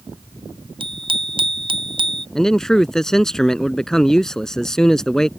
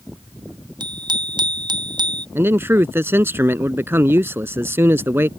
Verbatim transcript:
And in truth, this instrument would become useless as soon as the weight